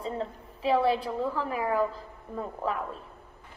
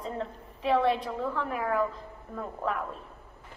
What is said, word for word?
in the village Luhamero, Malawi.